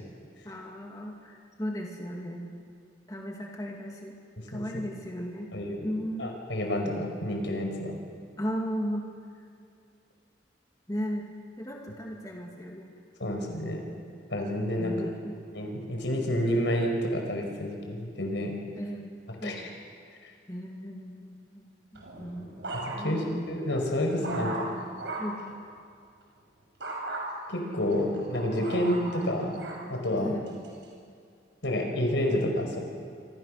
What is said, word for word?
ああ、そうですよね。食べ盛りだし、可愛いですよね。そういう、あ、うん。揚げパンとか人気のやつね。ああ、ねえ、ペロッと食べちゃいますよね。そうなんですよね。だから全然なんか、うん。い一日ににんまえとか食べてた時期、全然ええ、あったけど。ええ、うん。あと給食、でもそれこそなんか、うん。結構、なんか受験とか、あとは、ええ、なんかインフルエンザとか、そう